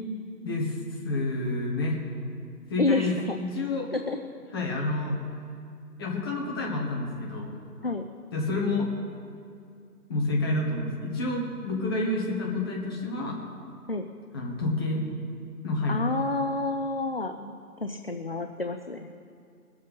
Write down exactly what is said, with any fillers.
ですね。正解です。いいですか？一応、はい、あの、いや、他の答えもあったんですけど、はい。じゃあそれももう正解だと思います。一応僕が用意してた答えとしては、はい。あの、時計の針。ああ、確かに回ってますね。